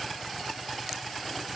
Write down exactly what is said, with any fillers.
(no speech)